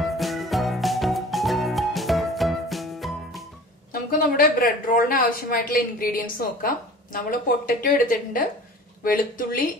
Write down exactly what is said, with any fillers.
നമുക്ക് നമ്മുടെ ബ്രെഡ് റോളിന് ആവശ്യമായിട്ടുള്ള ഇൻഗ്രീഡിയൻസ് നോക്കാം. നമ്മൾ പൊട്ടറ്റോ എടുത്തിട്ടുണ്ട്, വെളുത്തുള്ളി